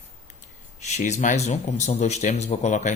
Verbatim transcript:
X mais um, como são dois termos, vou colocar